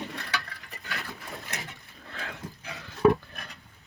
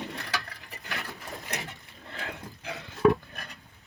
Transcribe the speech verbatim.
(no speech)